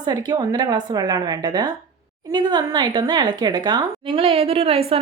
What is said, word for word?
അരിക്ക് ഒന്നര ഗ്ലാസ് വെള്ളമാണ് വേണ്ടത്. ഇനി ഇത് നന്നായിട്ടൊന്ന് ഇളക്കിയെടുക്കാം. നിങ്ങൾ ഏതൊരു റൈസാണ്